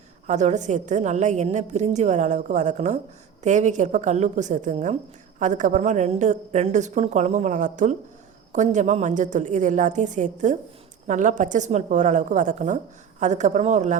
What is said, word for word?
அதோடு சேர்த்து நல்லா எண்ணெய் பிரிஞ்சு வர அளவுக்கு வதக்கணும். தேவைக்கேற்ப கல்லுப்பு சேர்த்துங்க. அதுக்கப்புறமா ரெண்டு ரெண்டு ஸ்பூன் குழம்பு மிளகாத்தூள், கொஞ்சமாக மஞ்சத்தூள், இது எல்லாத்தையும் சேர்த்து நல்லா பச்சை ஸ்மெல் போகிற அளவுக்கு வதக்கணும். அதுக்கப்புறமா ஒரு